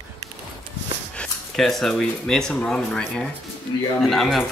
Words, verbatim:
Okay, so we made some ramen right here. You got me. And I'm gonna